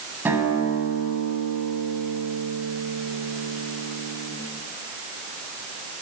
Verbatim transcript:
(no speech)